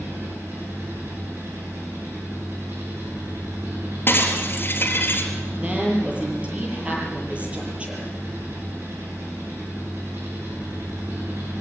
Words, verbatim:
Man was indeed happy with this structure.